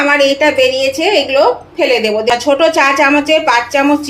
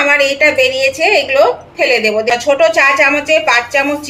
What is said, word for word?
আমার এটা বেরিয়েছে, এগুলো ফেলে দেবো। ছোট চা চামচে পাঁচ চামচ